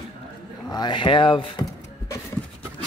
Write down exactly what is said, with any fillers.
I have